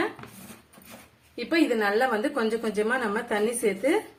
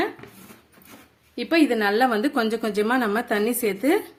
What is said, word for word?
இப்போ இது நல்லா வந்து கொஞ்சம் கொஞ்சமா நம்ம தண்ணி சேர்த்து